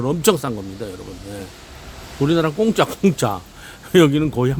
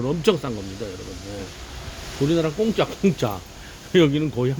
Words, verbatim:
엄청 싼 겁니다, 여러분. 네. 우리나라 공짜 공짜. 여기는 거의 한